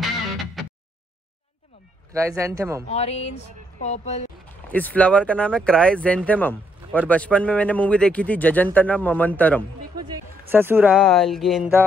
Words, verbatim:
Chrysanthemum. Orange, purple. इस flower का नाम है क्राइजेंथेमम और बचपन में मैंने मूवी देखी थी जजंतरम ममंतरम। ससुराल गेंदा